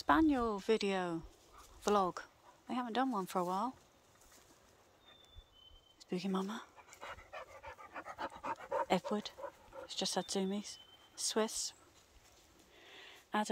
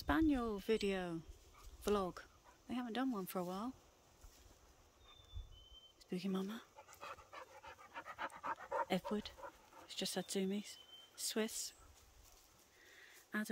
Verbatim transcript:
Spaniel video vlog. They haven't done one for a while. Spooky Mama. Edward. He's just had zoomies. Swiss.